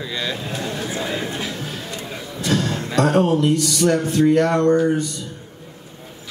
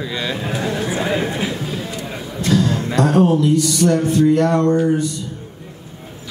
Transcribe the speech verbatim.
Okay. Oh, I only slept three hours.